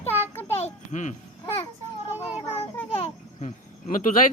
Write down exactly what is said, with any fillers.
हम्म मग तू जाय